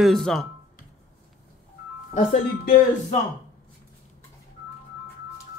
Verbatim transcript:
Deux ans. Ça, c'est les deux ans.